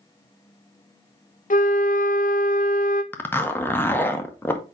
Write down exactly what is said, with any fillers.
(no speech)